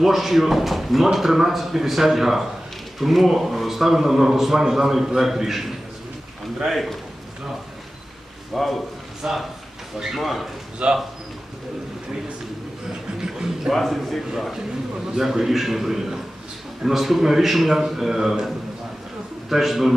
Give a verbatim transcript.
Площею нуль тринадцять п'ятдесят га. Тому ставлю на голосування даний проект рішення. Андрейко. За. Валок. За. Башмак. За. Дякую, рішення прийнято. Наступне рішення е, теж до